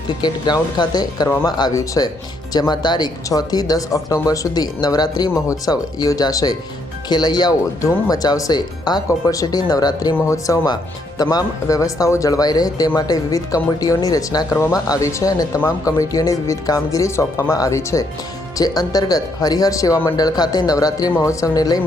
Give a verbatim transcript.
Cricket ground ખાતે કરવામાં આવ્યું છે, જેમાં તારીખ છ થી દસ ઓક્ટોબર સુધી નવરાત્રિ મહોત્સવ યોજાશે. ખેલૈયાઓ ધૂમ મચાવશે. આ કોપર સિટી નવરાત્રિ મહોત્સવમાં તમામ વ્યવસ્થાઓ જળવાઈ રહે તે માટે વિવિધ કમિટીઓની રચના કરવામાં આવી છે અને તમામ કમિટીઓને વિવિધ કામગીરી સોંપવામાં આવી છે, જે અંતર્ગત હરિહર સેવા મંડળ ખાતે નવરાત્રિ મહોત્સવને લઈ